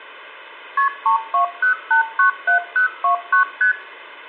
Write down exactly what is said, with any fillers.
(no speech)